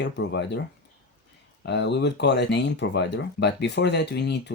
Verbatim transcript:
provider. Uh, we would call it name provider, but before that we need to